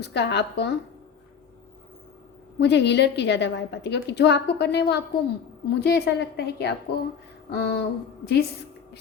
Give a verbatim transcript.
उसका आप मुझे हीलर की ज़्यादा वाइब आती है, क्योंकि जो आपको करना है वो आपको, मुझे ऐसा लगता है कि आपको जिस